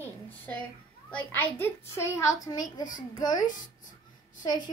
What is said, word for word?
So, like, I did show you how to make this ghost. So if you